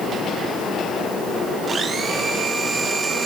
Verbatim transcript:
(no speech)